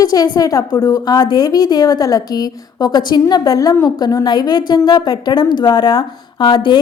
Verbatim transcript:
చేసేటప్పుడు ఆ దేవీ దేవతలకి ఒక చిన్న బెల్లం ముక్కను నైవేద్యంగా పెట్టడం ద్వారా ఆ దేవి